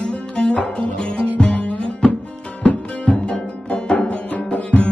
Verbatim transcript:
(no speech)